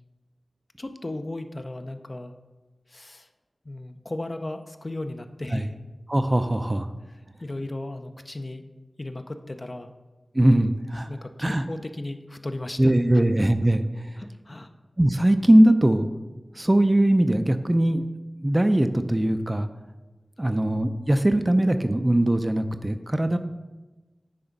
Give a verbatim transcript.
ちょっと動いたらなんか、うん、小腹が空くようになって、はい。はははは。色々あの口に入れまくってたらうん。なんか健康的に太りました。ええええええええ。でも最近だと、そういう意味では逆にダイエットというか、あの、痩せるためだけの運動じゃなくて、体